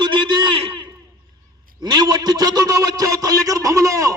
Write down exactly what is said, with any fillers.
నీ వచ్చి చేతులతో వచ్చావు తల్లి గర్భంలో.